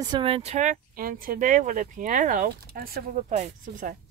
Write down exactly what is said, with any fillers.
It's Winter, and today with a piano, and so we're gonna play. Subside.